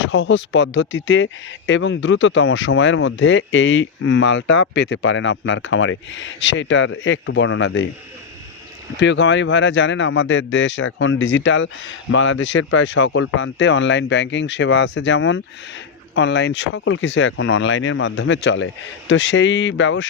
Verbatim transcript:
সহজ পদ্ধতিতে এবং দ্রুততম সময়ের মধ্যে এই মালটা পেতে পারেন আপনার খামারে, সেটার একটু বর্ণনা দেই। প্রিয় খামারি ভাইরা, জানেন আমাদের দেশ এখন ডিজিটাল, বাংলাদেশের প্রায় সকল প্রান্তে অনলাইন ব্যাংকিং সেবা আছে, যেমন অনলাইন সকল কিছু এখন অনলাইনের মাধ্যমে চলে। তো সেই ব্যবসা